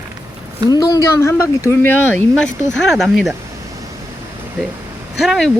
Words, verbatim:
운동 겸 한 바퀴 돌면 입맛이 또 살아납니다. 네. 사람이